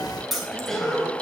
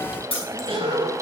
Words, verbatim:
(no speech)